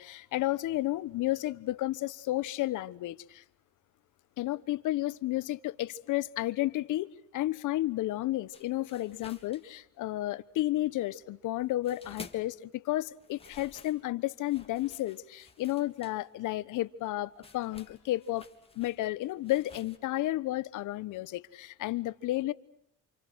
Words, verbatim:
And also, you know music becomes a social language. You know people use music to express identity and find belongings. You know for example, uh, teenagers bond over artists because it helps them understand themselves. You know la- like hip hop, punk, k-pop, metal, you know build entire worlds around music. And the playlist